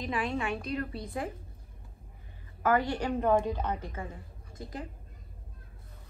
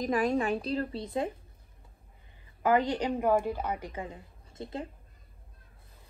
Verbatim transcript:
Nine ninety rupees है और ये एम्ब्रॉयडर्ड आर्टिकल है, ठीक है।